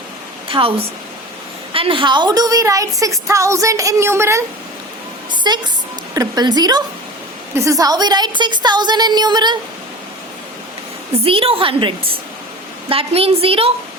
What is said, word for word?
thousand. And how do we write six thousand in numeral? six triple zero. This is how we write six thousand in numeral. Zero hundreds. That means zero.